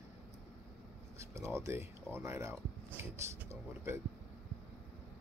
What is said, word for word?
It's been all day, all night out. Kids don't go to bed.